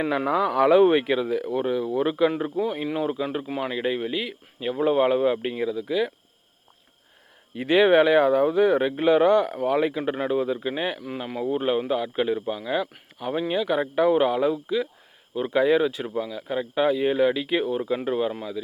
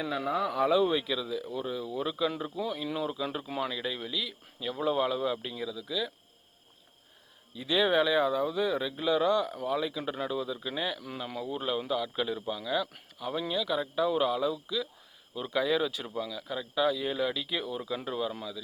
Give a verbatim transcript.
என்னென்னா அளவு வைக்கிறது, ஒரு ஒரு கன்றுக்கும் இன்னொரு கன்றுக்குமான இடைவெளி எவ்வளவு அளவு அப்படிங்கிறதுக்கு இதே வேலையாக, அதாவது ரெகுலராக வாழைக்கன்று நடுவதற்குன்னே நம்ம ஊரில் வந்து ஆட்கள் இருப்பாங்க. அவங்க கரெக்டாக ஒரு அளவுக்கு ஒரு கயர் வச்சுருப்பாங்க, கரெக்டாக ஏழு அடிக்கு ஒரு கன்று வர மாதிரி.